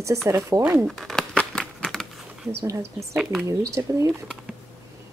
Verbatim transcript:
It's a set of four, and this one has been slightly used, I believe.